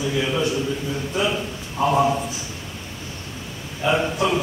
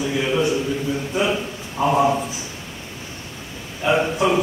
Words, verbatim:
Jeder, so wird man der Alhamdulillah.